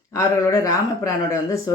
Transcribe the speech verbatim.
அவர்களோட ராமபிரானோட வந்து